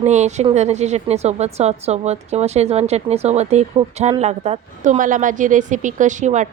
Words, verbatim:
हे शेंगदाण्याची चटणीसोबत, सॉससोबत किंवा शेजवान चटणीसोबतही खूप छान लागतात. तुम्हाला माझी रेसिपी कशी वाटली